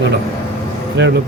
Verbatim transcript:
കേട്ടോ. ഇത്രയേ ഉള്ളൂ.